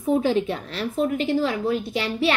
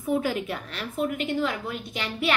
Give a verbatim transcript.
Photoric ആണ്. Amphoteric എന്ന് പറയുമ്പോൾ it can be